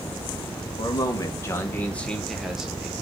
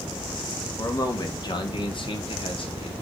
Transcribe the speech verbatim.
For a moment, John Dean seemed to hesitate.